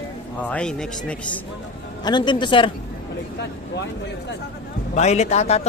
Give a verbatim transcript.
Okay, next, next. Anong team to, sir? Violet ata to.